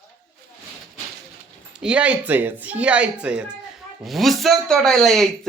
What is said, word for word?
यायचंयच यायचंयच उसर तोडायला यायचं.